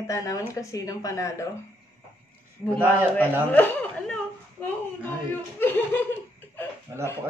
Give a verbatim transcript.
Kita naman kasi nung panalo. Bumawi. Ano? Oh, layo. Wala po.